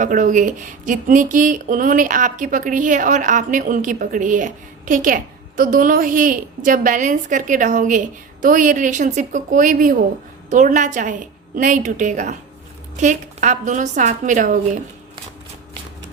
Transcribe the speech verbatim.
पकड़ोगे जितनी कि उन्होंने आपकी पकड़ी है और आपने उनकी पकड़ी है, ठीक है। तो दोनों ही जब बैलेंस करके रहोगे तो ये रिलेशनशिप को कोई भी हो तोड़ना चाहे नहीं टूटेगा, ठीक। आप दोनों साथ में रहोगे।